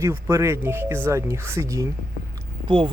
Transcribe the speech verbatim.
передніх і задніх сидінь, повний